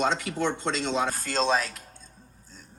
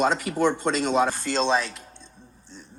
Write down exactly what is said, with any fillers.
A lot of people are putting a lot of feel like